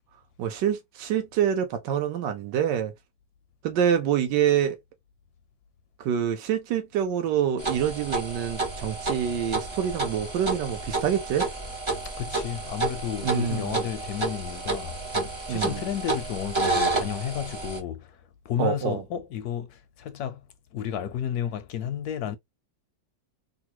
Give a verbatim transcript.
뭐 실 실제를 바탕으로 한 건 아닌데 근데 뭐 이게 그 실질적으로 이루어지고 있는 정치 스토리랑 뭐 흐름이랑 뭐 비슷하겠지? 그치. 아무래도 요즘 음. 영화들 재밌는 이유가 그 최신 음. 트렌드를 좀 어느 정도 반영해가지고 어, 보면서 어. 어, 이거 살짝 우리가 알고 있는 내용 같긴 한데 라는